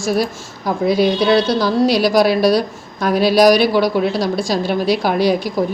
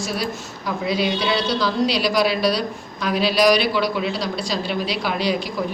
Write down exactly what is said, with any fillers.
ത് അപ്പോഴേ രേവതിയുടെ അടുത്ത് നന്ദിയല്ലേ പറയേണ്ടത്. അങ്ങനെ എല്ലാവരും കൂടെ കൂടിയിട്ട് നമ്മുടെ ചന്ദ്രമതിയെ കളിയാക്കി കൊല്ലും.